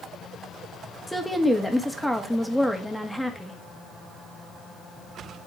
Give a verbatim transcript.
Sylvia knew that Missus Carleton was worried and unhappy.